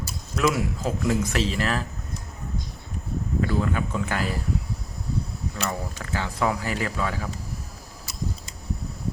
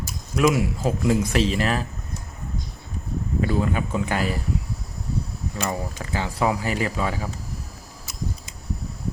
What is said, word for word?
รุ่นหกหนึ่งสี่นะมาดูกันครับกลไกเราจัดการซ่อมให้เรียบร้อยนะครับ